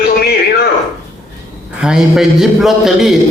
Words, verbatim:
ตรงนี้พี่น้องให้ไปหยิบลอตเตอรี่